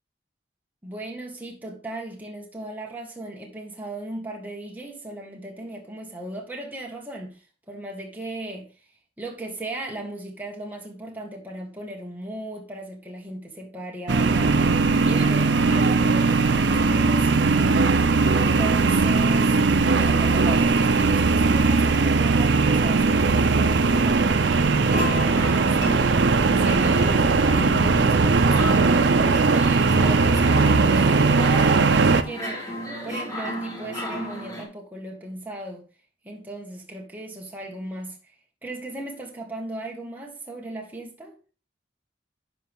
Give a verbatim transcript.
Bueno, sí, total, tienes toda la razón. He pensado en un par de D Js, solamente tenía como esa duda, pero tienes razón. Por más de que lo que sea, la música es lo más importante para poner un mood, para hacer que la gente se pare a bailar. Y bueno, definitivamente tienes toda la razón. Entonces, ¿cuándo te parece? ¿Crees que sería más cómodo empezar a escuchar música eh, así, haciendo como introspección y luego empezar a poner música? Si quiero, por ejemplo, el tipo de ceremonia tampoco lo he pensado. Entonces, creo que eso es algo más. ¿Crees que se me está escapando algo más sobre la fiesta?